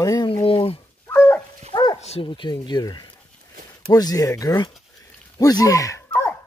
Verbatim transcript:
I am going. See if we can't get her. Where's he at, girl? Where's he at?